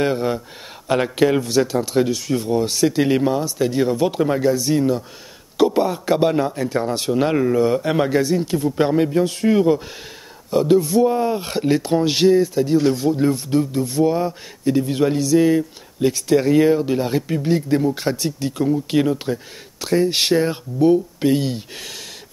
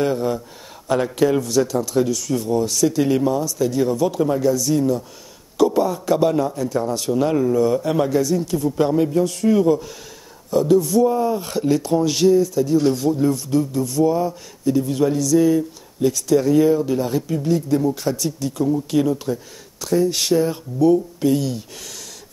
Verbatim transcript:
à laquelle vous êtes en train de suivre cet élément, c'est-à-dire votre magazine Copacabana International, un magazine qui vous permet bien sûr de voir l'étranger, c'est-à-dire de, de, de voir et de visualiser l'extérieur de la République démocratique du Congo, qui est notre très cher, beau pays.